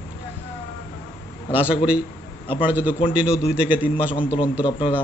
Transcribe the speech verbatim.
আর আশা করি আপনারা যদি কন্টিনিউ দুই থেকে তিন মাস অন্তর অন্তর আপনারা